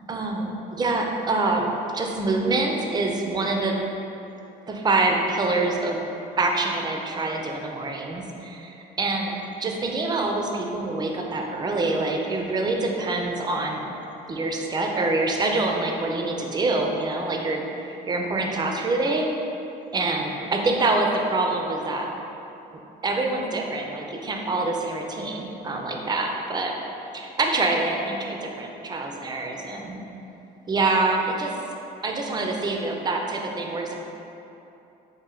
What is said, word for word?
Um, yeah, um, just movement is one of the the five pillars of action that I try to do in the mornings. And just thinking about all those people who wake up that early, like it really depends on your schedule or your schedule and like what you need to do, you know, like your your important tasks for the day. And I think that was the problem was that everyone's different. Like you can't follow the same routine um, like that. But I've tried it. I've tried different trials and errors, and yeah, it just I just wanted to see if that type of thing works